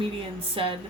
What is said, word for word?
comedian said